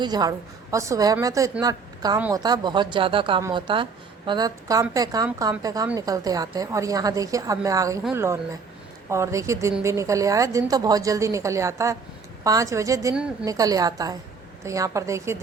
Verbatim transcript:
झाड़ू। और सुबह में तो इतना काम होता है, बहुत ज़्यादा काम होता है, मतलब काम पे काम काम पे काम निकलते आते हैं। और यहाँ देखिए अब मैं आ गई हूँ लॉन में, और देखिए दिन भी निकल आया है। दिन तो बहुत जल्दी निकल आता है, पाँच बजे दिन निकल आता है। तो यहाँ पर देखिए